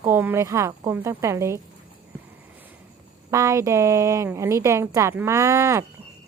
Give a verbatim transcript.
กลมเลยค่ะกลมตั้งแต่เล็กป้ายแดงอันนี้แดงจัดมาก